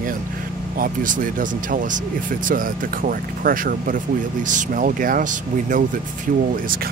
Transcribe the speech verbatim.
in. Obviously, it doesn't tell us if it's uh, the correct pressure, but if we at least smell gas, we know that fuel is coming.